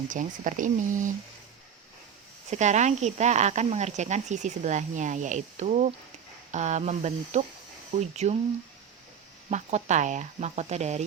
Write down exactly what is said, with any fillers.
lonceng seperti ini. Sekarang kita akan mengerjakan sisi sebelahnya, yaitu e, membentuk ujung mahkota ya, mahkota dari